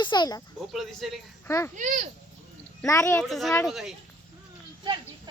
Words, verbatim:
दिसायला भोपळा दिसायला का? हा नारळाचं झाड